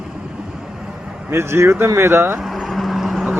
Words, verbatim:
మీ జీవితం మీద ఒక